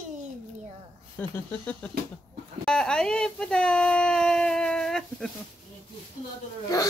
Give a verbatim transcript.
아유 예쁘다.